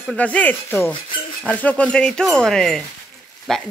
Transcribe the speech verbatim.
quel vasetto, al suo contenitore. Beh,